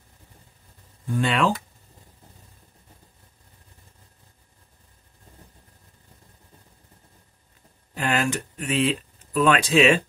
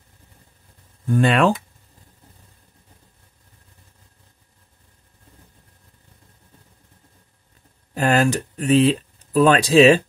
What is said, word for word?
Now, and the light here